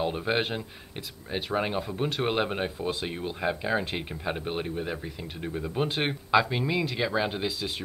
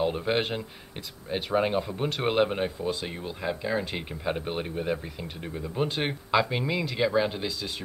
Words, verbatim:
older version. It's it's running off Ubuntu eleven oh four, so you will have guaranteed compatibility with everything to do with Ubuntu. I've been meaning to get around to this distribution